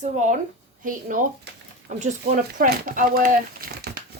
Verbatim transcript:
are on, heating up. I'm just going to prep our